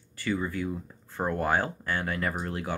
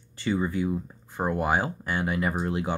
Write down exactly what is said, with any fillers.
to review for a while, and I never really got